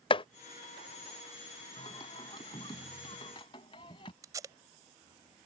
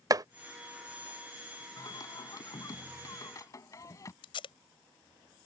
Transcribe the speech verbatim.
(no speech)